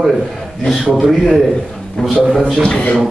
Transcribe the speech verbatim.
di scoprire un San Francesco che non